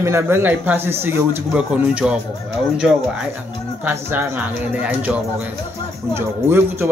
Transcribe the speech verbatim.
mina bengayiphasisi ke ukuthi kube khona unjoko unjoko hayi ngiphasisa ngangene unjoko ke unjoko uye futhi